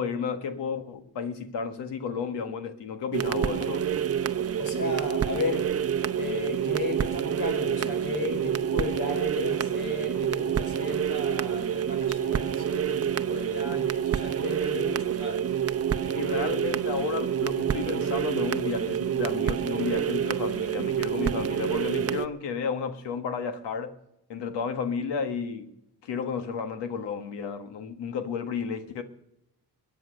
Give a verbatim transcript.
irme, ¿qué puedo país visitar? No sé si Colombia es un buen destino. ¿Qué opinas vos de eso? O sea, a ver, eh, ¿qué estamos buscando? O sea, ¿qué tipo de viaje hacer? Hacer una vacaciones, tipo de viajes, o sea, ¿qué? Y realmente ahora lo que estoy pensando no es un viaje de amigos, sino un viaje de familia. Me quiero con mi familia, porque me dijeron que vea una opción para viajar entre toda mi familia y quiero conocer realmente Colombia. Nunca tuve el privilegio